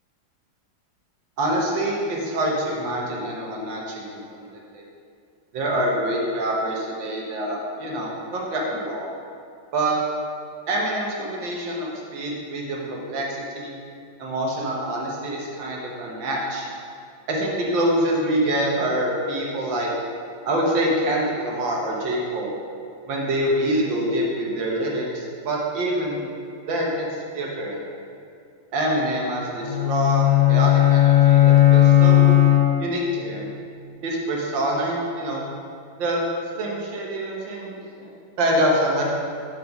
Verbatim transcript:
Honestly, it's hard to imagine anyone matching them completely. There are great rappers today that, you know, don't get me wrong, but Eminem's combination of speed, rhythm, complexity, emotional honesty is kind of unmatched. I think the closest we get are people like, I would say Kendrick Lamar or J. Cole, when they really go deep with their lyrics, but even then it's different. Eminem has this strong, chaotic energy that feels so unique to him. His persona, you know, the Slim Shady limousine, kind of something.